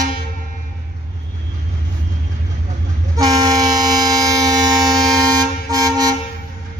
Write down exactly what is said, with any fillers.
(no speech)